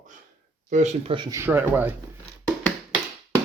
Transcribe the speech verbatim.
First impression straight away.